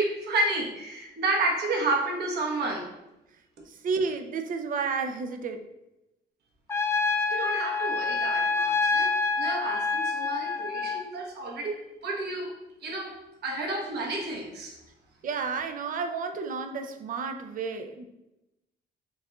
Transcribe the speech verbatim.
Funny. That actually happened to someone. See, this is why I hesitate. You don't have to worry that much. You know, you're asking so many questions that's already put you, you know, ahead of many things. Yeah, I know. I want to learn the smart way.